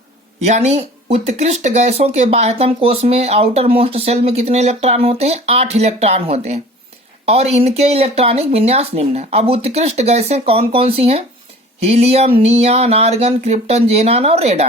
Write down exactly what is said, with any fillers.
यानी उत्कृष्ट गैसों के बाह्यतम कोश में आउटर मोस्ट शेल में कितने इलेक्ट्रॉन होते हैं? आठ इलेक्ट्रॉन होते हैं और इनके इलेक्ट्रॉनिक विन्यास निम्न है। अब उत्कृष्ट गैसें कौन कौन सी हैं? हीलियम, नियान, आर्गन, क्रिप्टन, जेनान और रेडान।